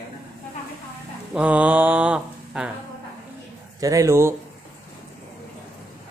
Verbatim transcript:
อ๋ออ่าจะได้รู้